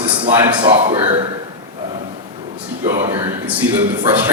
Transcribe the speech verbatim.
this line of software. Um, let's keep going here. You can see the, the frustration.